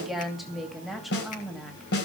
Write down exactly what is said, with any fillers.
began to make a natural almanac